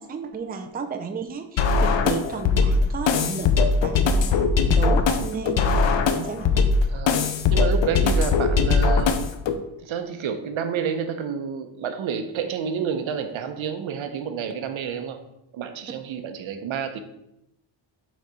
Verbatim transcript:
sáng bạn đi làm, tối về bạn đi hát, thì chỉ cần bạn có động lực và đủ đam mê bạn sẽ làm. À, nhưng mà lúc đấy thì là bạn uh, thực ra thì kiểu cái đam mê đấy người ta cần, bạn không để cạnh tranh với những người người ta dành tám tiếng, mười hai tiếng một ngày cái đam mê đấy đúng không? Bạn chỉ trong khi bạn chỉ dành ba tiếng